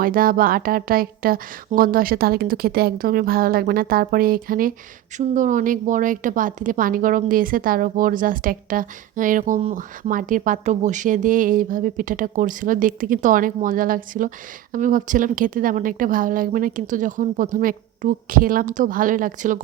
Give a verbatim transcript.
ময়দা বা আটাটা একটা গন্ধ আসে তাহলে কিন্তু খেতে একদমই ভালো লাগবে না। তারপরে এখানে সুন্দর অনেক বড় একটা পাতিলে পানি গরম দিয়েছে, তার উপর জাস্ট একটা এরকম মাটির পাত্র বসিয়ে দিয়ে এইভাবে পিঠাটা করছিল। দেখতে কিন্তু অনেক মজা লাগছিল। আমি ভাবছিলাম খেতে তেমন একটা ভালো লাগবে না, কিন্তু যখন প্রথমে একটু খেলাম তো ভালোই লাগছিল।